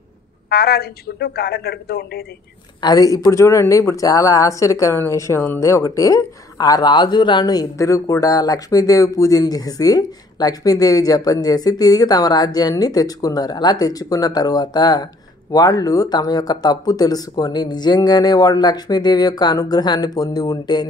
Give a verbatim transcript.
ఆరాధించుకుంటూ కాలం గడుపుతూ ఉండేది. అది ఇప్పుడు చూడండి, ఇప్పుడు చాలా ఆశ్చర్యకరమైన విషయం ఉంది ఒకటి. ఆ రాజు రాణు ఇద్దరు కూడా లక్ష్మీదేవి పూజలు చేసి లక్ష్మీదేవి జపం చేసి తిరిగి తమ రాజ్యాన్ని తెచ్చుకున్నారు. అలా తెచ్చుకున్న తర్వాత వాళ్ళు తమ యొక్క తప్పు తెలుసుకొని నిజంగానే వాళ్ళు లక్ష్మీదేవి యొక్క అనుగ్రహాన్ని పొంది ఉంటే